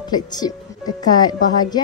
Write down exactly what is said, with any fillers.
Plate chip dekat bahagian